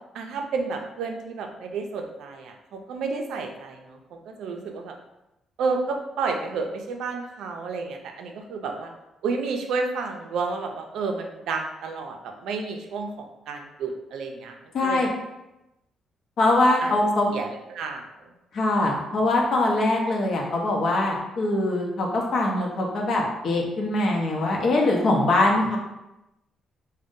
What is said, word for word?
อา ถ้าเป็นแบบเพื่อนที่แบบไม่ได้สนใจอะ เขาก็ไม่ได้ใส่ใจเนาะ เขาก็จะรู้สึกว่าแบบ เออ ก็ปล่อยไปเถอะ ไม่ใช่บ้านเขา อะไรอย่างเงี้ย แต่อันนี้ก็คือแบบว่า อุ๊ย มีช่วยฟังด้วยว่าแบบว่า เออ มันดังตลอดแบบไม่มีช่วงของการหยุด อะไรอย่างเงี้ย มันใชก็เลย ่ เพราะว่าอาเขจา จะเขสา ียหรือเปล่า? ค่ะ เพราะว่าตอนแรกเลยอะ เขาบอกว่า คือเขาก็ฟังแล้วเขาก็แบบ เอ๊ะ ขึ้นมาไงว่า เอ๊ะ หรือของบ้าน เขา